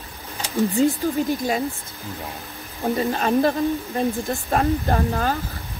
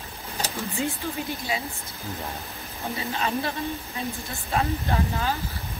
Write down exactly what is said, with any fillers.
Und siehst du, wie die glänzt? Ja. Und in anderen, wenn sie das dann danach